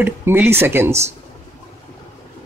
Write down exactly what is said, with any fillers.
milliseconds.